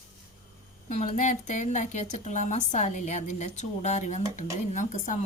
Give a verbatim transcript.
നമ്മൾ നേരത്തെ ഉണ്ടാക്കി വെച്ചിട്ടുള്ള മസാലയില്ലേ അതിൻ്റെ ചൂടാറി വന്നിട്ടുണ്ട്. ഇനി നമുക്ക് സമ